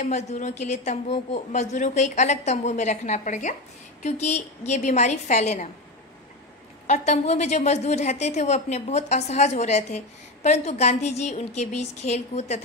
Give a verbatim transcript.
मजदूरों के लिए तंबुओं को मजदूरों को एक अलग तंबू में रखना पड़ गया क्योंकि ये बीमारी फैले ना। और तंबुओं में जो मजदूर रहते थे वो अपने बहुत असहज हो रहे थे, परंतु गांधी जी उनके बीच खेल कूद तथा